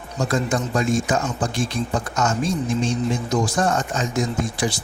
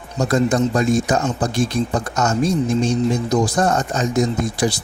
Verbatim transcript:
Magandang balita ang pagiging pag-amin ni Maine Mendoza at Alden Richards